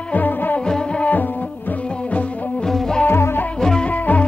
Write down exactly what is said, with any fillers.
(no speech)